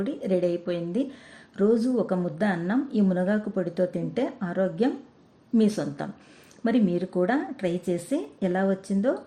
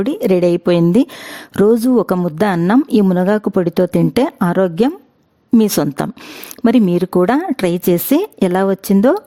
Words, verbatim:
పొడి రెడీ అయిపోయింది. రోజు ఒక ముద్ద అన్నం ఈ మునగాకు పొడితో తింటే ఆరోగ్యం మీ సొంతం. మరి మీరు కూడా ట్రై చేసి ఎలా వచ్చిందో